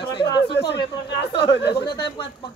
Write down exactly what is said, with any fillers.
Trangkaso po, may trangkaso. Huwag na tayo